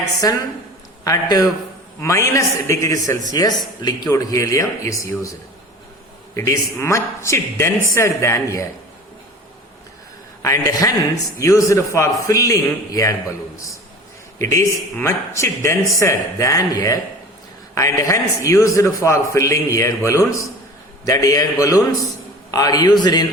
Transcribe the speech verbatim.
Reaction at minus degree Celsius, liquid helium is used. It is much denser than air and hence used for filling air balloons. It is much denser than air and hence used for filling air balloons. That air balloons are used in